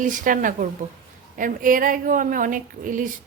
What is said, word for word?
ইলিশ রান্না করব। এর আগেও আমি অনেক ইলিশ